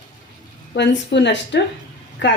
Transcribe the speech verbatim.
ಒಂದು ಸ್ಪೂನ್ ಅಷ್ಟು ಖಾರ